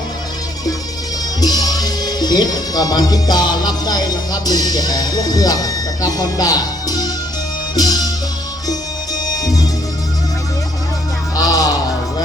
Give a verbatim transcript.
ติดกรรมธิการรับได้นะครับมีแก่ลูกเครื่องจากฮอนด้า